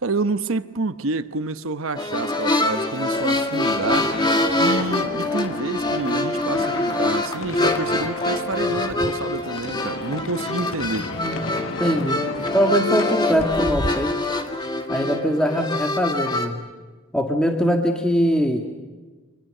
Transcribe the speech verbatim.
Cara, eu não sei por que começou a rachar as calçadas, começou a afundar. E, e tem vezes que a gente passa por carro assim, a gente já percebe que tá esfarelando a calçada também, cara. Não consegui entender. Entendi. Talvez foi o completo que eu não fez. Aí vai precisar refazer mesmo. Ó, primeiro tu vai ter que